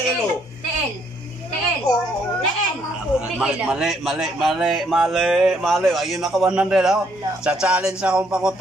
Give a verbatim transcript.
Tel. Tel. Tel. Mali, mali, mali, mali, mali. Ayun naka one hundred ako. Sa challenge akong pangot.